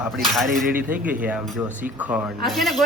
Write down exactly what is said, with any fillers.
આપણી થાળી રેડી થઈ ગઈ છે. આમ જો શ્રીખંડ